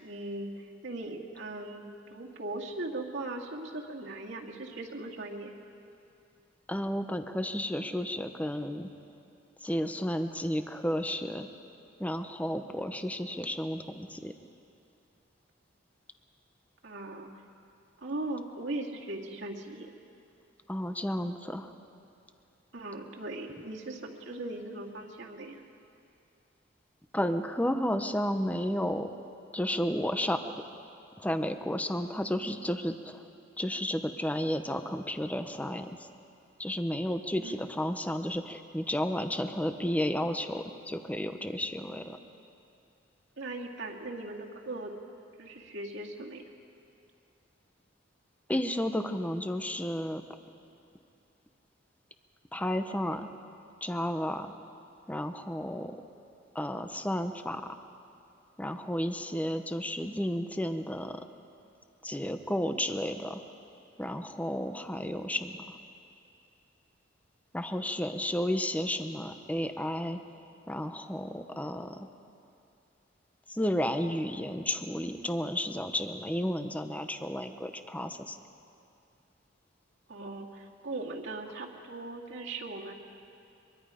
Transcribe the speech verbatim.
嗯，那你嗯读博士的话是不是很难呀？你是学什么专业？呃，我本科是学数学跟计算机科学，然后博士是学生物统计。啊，哦，我也是学计算机。哦，这样子。嗯，对，你是什么？就是你是什么方向的呀？本科好像没有，就是我上在美国上，它就是就是就是这个专业叫 computer science，就是没有具体的嗯，方向，就是你只要完成它的毕业要求就可以有这个学位了。那一般，那你们的课就是学些什么呀？必修的可能就是 Python、Java，然后呃算法，然后一些就是硬件的结构之类的，然后还有什么？然后选修一些什么 A I，然后呃自然语言处理，中文是叫这个嘛，英文叫 Natural Language Processing。哦，跟我们的差不多，但是我们